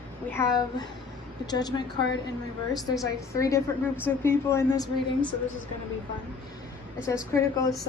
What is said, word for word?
We have the Judgment card in reverse. There's like three different groups of people in this reading, so this is going to be fun. It says critical